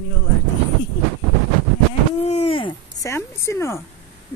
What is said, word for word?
diye. Ee, sen misin o?